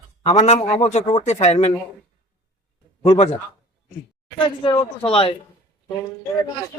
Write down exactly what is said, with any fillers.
আমার নাম অমল চক্রবর্তী, ফায়ারম্যান, ফুলবাজার।